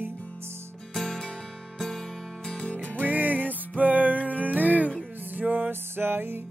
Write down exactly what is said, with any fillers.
and whisper, lose your sight.